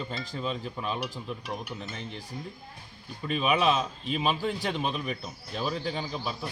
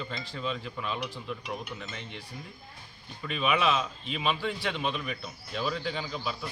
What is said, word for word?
Pension ఇవ్వాలని చెప్పిన ఆలోచనతో ప్రభుత్వం నిర్ణయం చేసింది. ఇప్పుడు ఇవాళ ఈ మంత్ నుంచి అది మొదలుపెట్టాం. ఎవరైతే కనుక భర్త